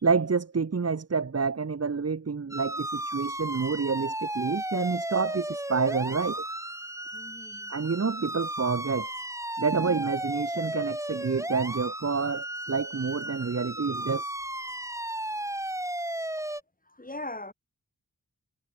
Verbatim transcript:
Like just taking a step back and evaluating like the situation more realistically can stop this spiral, right? And you know, people forget that our imagination can exaggerate danger for like more than reality it does. Yeah,